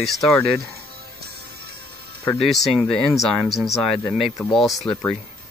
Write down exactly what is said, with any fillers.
They started producing the enzymes inside that make the wall slippery.